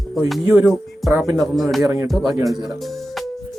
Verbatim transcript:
അപ്പോൾ ഈ ഒരു ട്രാപ്പിൻ്റെ അകത്തുനിന്ന് വെളിയിറങ്ങിയിട്ട് ബാക്കി കാണിച്ചു തരാം.